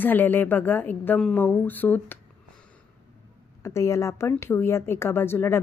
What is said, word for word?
झालेलं आहे बघा, एकदम मऊ सूत. आता याला आपण ठेवूयात एका बाजूला.